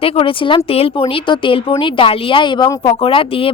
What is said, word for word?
রাত্রে করেছিলাম তেল পনির, তো তেল পনির ডালিয়া এবং পকোড়া দিয়ে